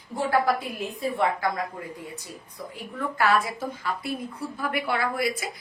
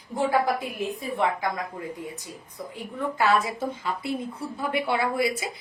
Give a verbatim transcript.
গোটা পাতি লেসে ওয়ার্ক আমরা করে দিয়েছি। সো এগুলো কাজ একদম হাতে নিখুঁত ভাবে করা হয়েছে।